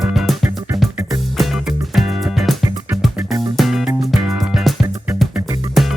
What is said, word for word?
(no speech)